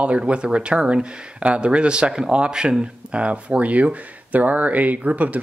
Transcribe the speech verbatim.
bothered with a return, uh, there is a second option uh, for you. There are a group of